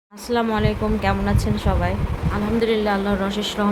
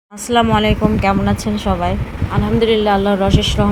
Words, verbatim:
আসসালামু আলাইকুম, কেমন আছেন সবাই? আলহামদুলিল্লাহ, আল্লাহর অশেষ রহমতে